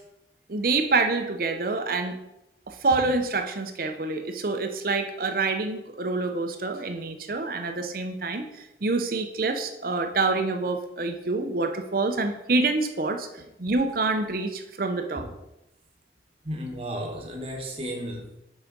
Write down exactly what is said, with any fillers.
They paddle together and follow instructions carefully. It's- So it's like a riding roller coaster in nature, and at the same time, you see cliffs uh, towering above uh, you, waterfalls, and hidden spots you can't reach from the top. Hmm, wow, so that scene